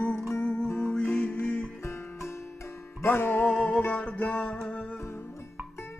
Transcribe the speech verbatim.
روی برآوردم